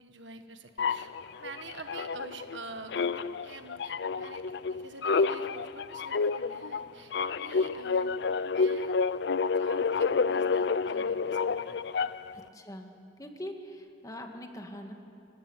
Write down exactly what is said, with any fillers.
Enjoy कर सकें। मैंने अभी अ, श अ, क्या कहते हैं, मैंने एक तरीके से देखिए एक रूटीन सेट कर लिया है कि अ, मैं ज़्यादातर एक्टिविटीज़ ना जल्दी में पसंद करती हूँ। अच्छा, क्योंकि अ, आपने कहा ना